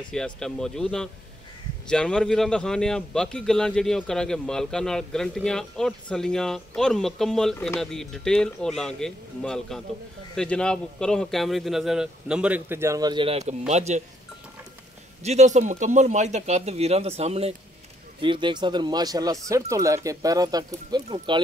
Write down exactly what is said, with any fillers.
ਅਸੀਂ ਇਸ ਟਾਈਮ ਮੌਜੂਦ ਹਾਂ जानवर वीरों का खाने आ बाकी गल्लां जिहड़ियां करांगे मालकां नाल गरंटियां और तसल्लियां और मुकम्मल इन्हां दी डिटेल ओ लांगे मालकां तो ते जनाब करो कैमरे दी नज़र नंबर एक ते जानवर जिहड़ा एक मझ जी दोस्तों मुकम्मल मझ दा कद वीरां दे सामने वीर देख सकदे माशाअल्लाह सिर तो लैके पैरां तक बिल्कुल काली